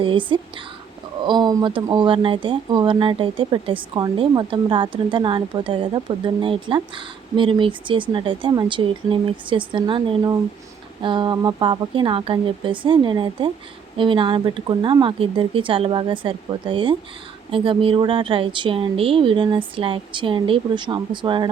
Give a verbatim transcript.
వేసి మొత్తం over night over night అయితే పెట్టేసుకోండి. మొత్తం రాత్రంతా నానిపోతాయి కదా. పొద్దున్నే ఇట్లా మీరు మిక్స్ చేసినట్టయితే మంచిగా ఇట్లా మిక్స్ చేస్తున్నా. నేను మా పాపకి నాకని చెప్పేసి నేనైతే ఇవి నానబెట్టుకున్నా. మాకు ఇద్దరికి చాలా బాగా సరిపోతాయి. ఇంకా మీరు కూడా ట్రై చేయండి. వీడియో నచ్చితే లైక్ చేయండి. ఇప్పుడు షాంపూస్ వాడడం